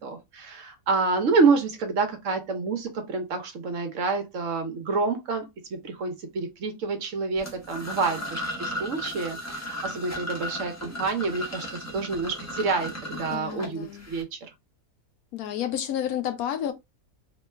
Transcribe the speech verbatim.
то. А, ну и, может быть, когда какая-то музыка прям так, чтобы она играет, а, громко, и тебе приходится перекрикивать человека. Там бывают тоже такие случаи, особенно когда большая компания. Мне кажется, это тоже немножко теряет тогда Да, да. уют вечер. Да, я бы еще, наверное, добавила